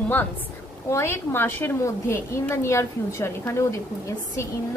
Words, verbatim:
months, কয়েক মাসের মধ্যে, ইন দ্য নিয়ার ফিউচার, এখানেও দেখুন এসছে ইন